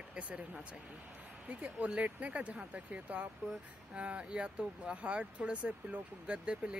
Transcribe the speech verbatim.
ऐसे रहना चाहिए, ठीक है। और लेटने का जहाँ तक है तो आप आ, या तो हार्ड थोड़े से पिलो गद्दे पे